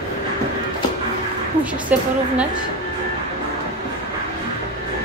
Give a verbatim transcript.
Musisz sobie porównać.